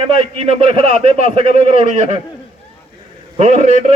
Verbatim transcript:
ਕਹਿੰਦਾ ਇੱਕੀ ਨੰਬਰ ਖੜਾ ਦੇ ਬੱਸ ਕਦੋਂ ਕਰਾਉਣੀ ਹੈ ਹੁਣ ਰੇਡਰ